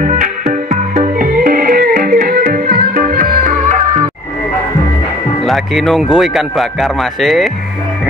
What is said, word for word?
Lagi nunggu ikan bakar masih.